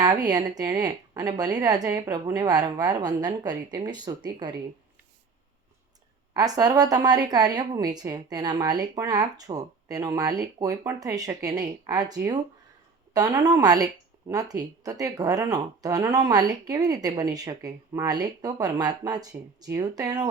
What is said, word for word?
આવી અને તેણે અને બલિરાજાએ પ્રભુને વારંવાર વંદન કરી, તેમની સ્તુતિ કરી. આ સર્વ તમારી કાર્યભૂમિ છે, તેના માલિક પણ આપ છો. તેનો માલિક કોઈ પણ થઈ શકે નહીં. આ જીવ તનનો માલિક નથી તો તે ઘરનો, ધનનો માલિક કેવી રીતે બની શકે? માલિક તો પરમાત્મા છે. જીવ તો એનો